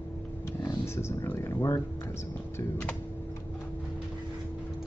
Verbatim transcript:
And this isn't really going to work because it won't do